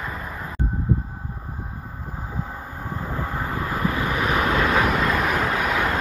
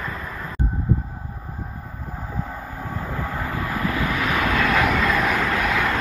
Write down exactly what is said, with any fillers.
(no speech)